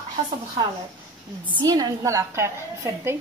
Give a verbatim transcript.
حسب الخليط. مزيان عندنا العقيق الفردي